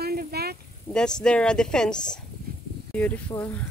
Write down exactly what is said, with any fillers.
On the back. That's their uh, defense. Beautiful.